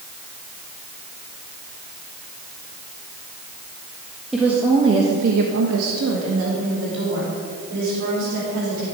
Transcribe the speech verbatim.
It was only as the figure Bronco stood in the opening of the door that his firm step hesitated.